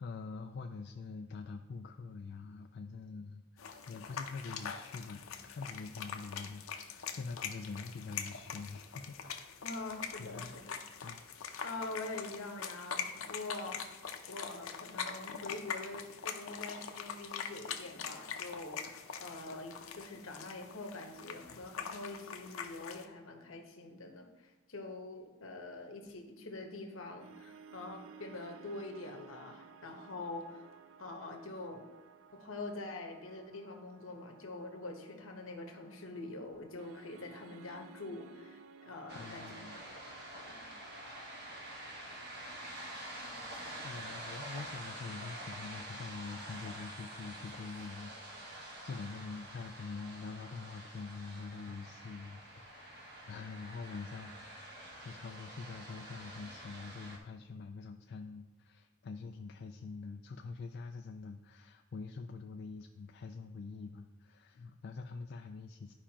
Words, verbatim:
呃，或者是打打扑克呀，反正也不是特别有趣吧，特别有趣的，现在只是人比较有趣。嗯，是的，呃，我也一样呀，我我可能回国的应该经历久一点吧，就呃就是长大以后感觉和好朋友一起旅游也还蛮开心的呢，就呃一起去的地方。呃变得多一点了，然后呃就我朋友在别的地方工作嘛，就如果去他的那个城市旅游，我就可以在他们家住，呃感觉。嗯，我我可能会比较喜欢的是在长久的去去去过夜，这两个人在可能聊聊动画片啊，聊聊游戏，然后晚上就差不多睡觉的时候八点钟起来，就一块去买个早餐，感觉挺开心的。住同学家是真的为数不多的一种开心回忆吧。然后在他们家还能一起